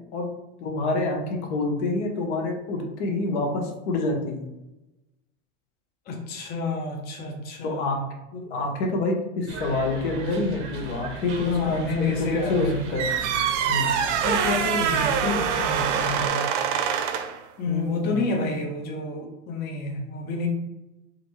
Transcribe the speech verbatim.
और तुम्हारे आँखें खोलते ही या तुम्हारे उठते ही वापस उड़ जाती है। अच्छा, अच्छा, तो अच्छा। आँख आँखें तो भाई इस सवाल के अंदर ही है, तो आँखें ही तो इसका हाँ, नहीं, आंसर है, नहीं, तो सही कैसे बात हो है। सकता है? पर क्या वो बिल्कुल हम्म, वो तो नहीं है भाई, वो जो नहीं है, वो भी नहीं।